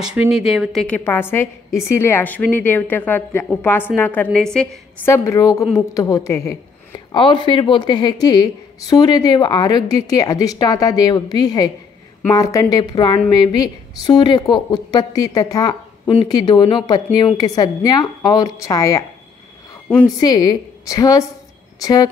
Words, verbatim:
अश्विनी देवते के पास है, इसीलिए अश्विनी देवते का उपासना करने से सब रोग मुक्त होते हैं। और फिर बोलते हैं कि सूर्य देव आरोग्य के अधिष्ठाता देव भी है। मार्कंडेय पुराण में भी सूर्य को उत्पत्ति तथा उनकी दोनों पत्नियों के संज्ञा और छाया, उनसे छह छह